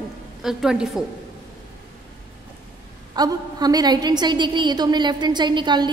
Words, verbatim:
Twenty four. अब हमें right hand side देख रही है, ये तो हमने लेफ्ट हैंड साइड निकाल ली।